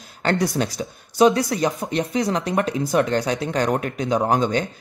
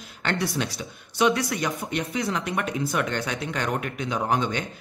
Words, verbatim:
and this next. So this F, F is nothing but insert, guys. I think I wrote it in the wrong way.